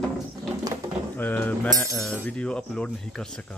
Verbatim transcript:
मैं video upload नहीं कर सका।